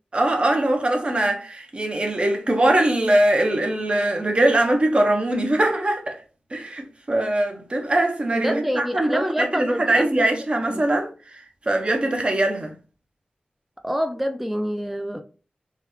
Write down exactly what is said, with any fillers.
اه اه اللي هو خلاص انا يعني ال- الكبار ال- ال- ال- رجال الاعمال بيكرموني فاهمة؟ فبتبقى بجد سيناريوهات يعني حتى اللي هو افلام الحاجات اللي اليقظة الواحد عايز بتاعت يعيشها مثلا، فبيقعد يتخيلها. اه بجد يعني